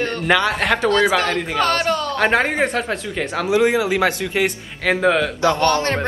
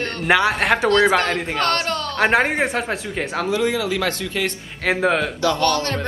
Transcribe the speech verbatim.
not have to worry Let's about anything cuddle. else. I'm not even gonna touch my suitcase. I'm literally gonna leave my suitcase in the, the hall over there.